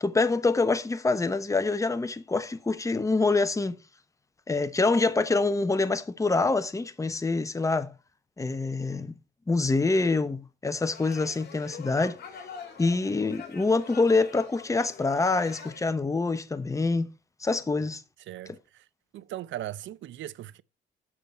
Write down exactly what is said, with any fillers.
Tu perguntou o que eu gosto de fazer nas viagens. Eu geralmente gosto de curtir um rolê assim, é, tirar um dia para tirar um rolê mais cultural, assim, de conhecer, sei lá, é, museu, essas coisas assim que tem na cidade. E o outro rolê é para curtir as praias, curtir a noite também, essas coisas. Certo. Então, cara, cinco dias que eu fiquei